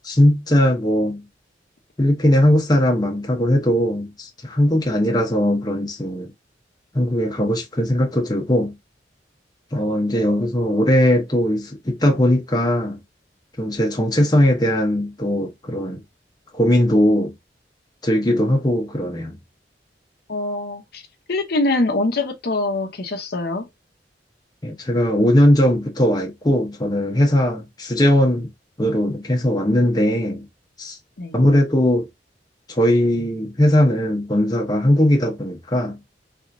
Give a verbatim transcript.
진짜 뭐 필리핀에 한국 사람 많다고 해도 진짜 한국이 아니라서 그런지 한국에 가고 싶은 생각도 들고 어 이제 여기서 오래 또 있, 있다 보니까 좀 제 정체성에 대한 또 그런 고민도 들기도 하고 그러네요. 어, 필리핀은 언제부터 계셨어요? 예, 제가 오 년 전부터 와 있고 저는 회사 주재원으로 이렇게 해서 왔는데 네. 아무래도 저희 회사는 본사가 한국이다 보니까